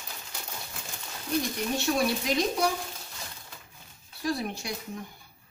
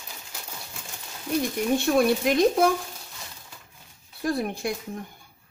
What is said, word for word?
Видите, ничего не прилипло. Все замечательно.